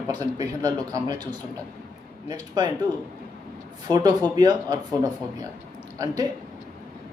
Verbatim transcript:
Percent పేషెంట్లలో కామన్గా చూస్తుంటాం. Next point photophobia are phonophobia. అంటే